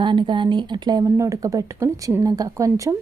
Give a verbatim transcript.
కానీ కానీ అట్లా ఏమన్నా ఉడకబెట్టుకుని చిన్నగా కొంచెం